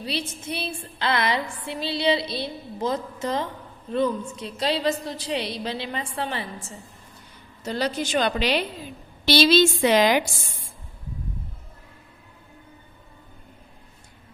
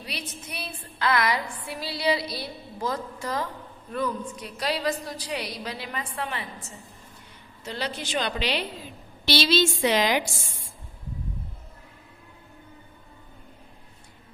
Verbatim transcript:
which things are similar in both the rooms કે કઈ વસ્તુ છે એ બંનેમાં સમાન છે. તો લખીશું આપણે ટીવી સેટ્સ